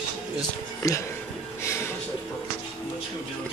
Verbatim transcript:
Yes.